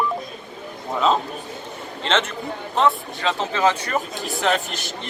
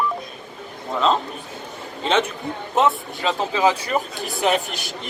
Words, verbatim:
Voilà. Et là du coup, paf, j'ai la température qui s'affiche